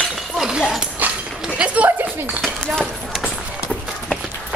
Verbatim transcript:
О, бля. Я стойте,